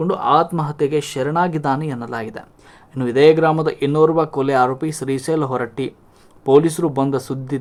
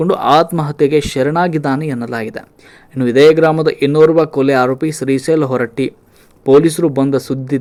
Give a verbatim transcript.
ಕೊಂಡು ಆತ್ಮಹತ್ಯೆಗೆ ಶರಣಾಗಿದ್ದಾನೆ ಎನ್ನಲಾಗಿದೆ. ಇನ್ನು ಇದೇ ಗ್ರಾಮದ ಇನ್ನೋರ್ವ ಕೊಲೆ ಆರೋಪಿ ಶ್ರೀಶೈಲ ಹೊರಟ್ಟಿ ಪೊಲೀಸರು ಬಂದ ಸುದ್ದಿ